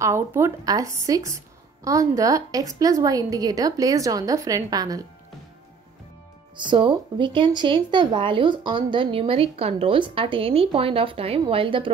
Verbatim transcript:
output as six on the x plus y indicator placed on the front panel. So we can change the values on the numeric controls at any point of time while the